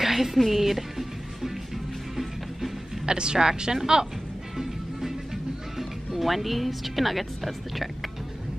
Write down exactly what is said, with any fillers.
guys need a distraction. Oh, Wendy's chicken nuggets does the trick.